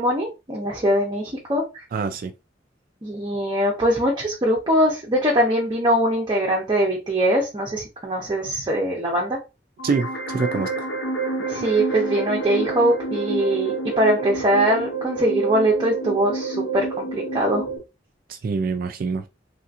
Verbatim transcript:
Moni en la Ciudad de México Ah, sí. y eh, pues muchos grupos. De hecho, también vino un integrante de B T S, no sé si conoces eh, la banda. Sí, sí la conozco. Sí, pues vino J-Hope y, y para empezar conseguir boleto estuvo súper complicado. Sí, me imagino.